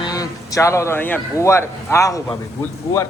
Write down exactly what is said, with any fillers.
ચાલો તો અહીંયા ગુવાર આ હું ભાભી ગુવાર